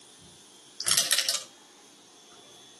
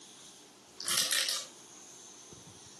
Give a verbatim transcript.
(no speech)